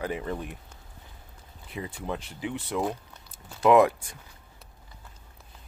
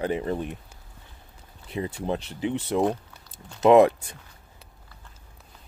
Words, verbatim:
I didn't really care too much to do so. But